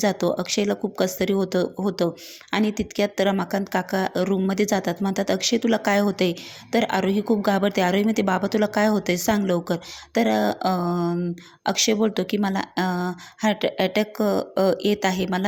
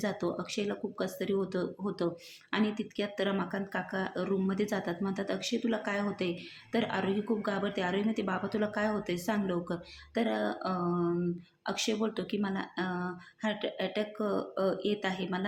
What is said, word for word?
जातो. अक्षयला खूप कसतरी होतं होतं आणि तितक्यात रमाकांत काका रूममध्ये जातात. म्हणतात अक्षय तुला काय होतंय? तर आरोही खूप घाबरते. आरोही म्हणते बाबा तुला काय होतंय सांग लवकर. तर अक्षय बोलतो की मला हार्ट अटॅक येत आहे, मला